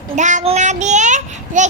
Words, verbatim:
ঢাকনা দিয়ে রেখে